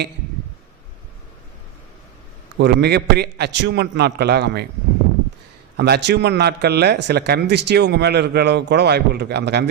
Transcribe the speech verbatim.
ஒரு மிகப்பெரிய அச்சீவ்மெண்ட் நாட்களாக அமையும். அந்த அச்சீவ்மெண்ட் நாட்களில் சில கண் திருஷ்டியே உங்கள் மேலே இருக்கிற அளவுக்கு கூட வாய்ப்புகள் இருக்குது. அந்த கண்